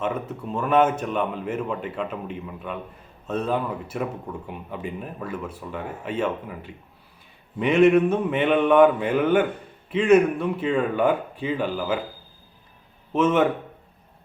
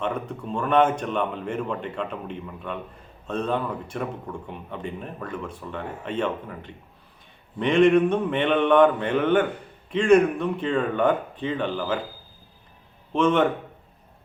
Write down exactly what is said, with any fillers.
அறத்துக்கு முரணாக செல்லாமல் வேறுபாட்டை காட்ட முடியும் என்றால் அதுதான் உனக்கு சிறப்பு கொடுக்கும் அப்படின்னு வள்ளுவர் சொல்கிறாரு. ஐயாவுக்கு நன்றி. மேலிருந்தும் மேலல்லார் மேலல்லர், கீழிருந்தும் கீழல்லார் கீழல்லவர். ஒருவர்